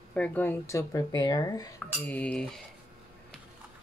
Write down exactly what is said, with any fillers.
we're going to prepare the